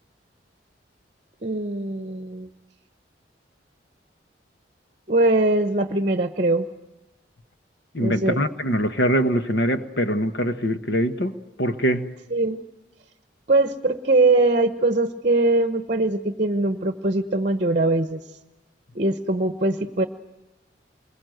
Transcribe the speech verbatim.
Mm, pues la primera, creo. No sé. Inventar una tecnología revolucionaria, pero nunca recibir crédito. ¿Por qué? Sí. Pues porque hay cosas que me parece que tienen un propósito mayor a veces. Y es como, pues, si puedo.